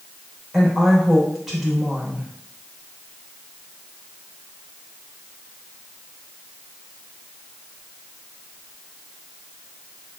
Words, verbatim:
and I hope to do mine.